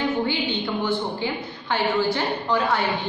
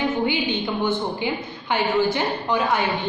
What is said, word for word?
वही डिकम्पोज होके हाइड्रोजन और आयोडीन